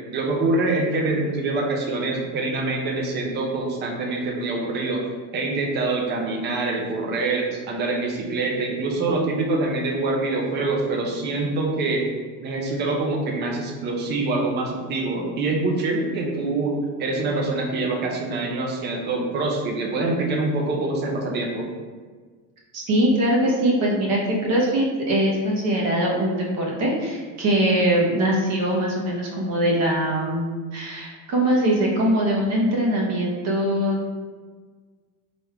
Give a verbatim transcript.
Lo que ocurre es que estoy de vacaciones, genuinamente me siento constantemente muy aburrido. He intentado el caminar, el correr, andar en bicicleta, incluso lo típico también de jugar videojuegos, pero siento que necesito algo como que más explosivo, algo más activo. Y escuché que tú eres una persona que lleva casi un año haciendo CrossFit. ¿Me puedes explicar un poco cómo es el pasatiempo? Sí, claro que sí. Pues mira que CrossFit es considerado un deporte que nació más o menos como de la, ¿cómo se dice? Como de un entrenamiento